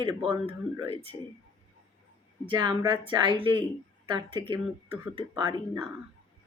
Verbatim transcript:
এর বন্ধন রয়েছে, যা আমরা চাইলেই তার থেকে মুক্ত হতে পারি না।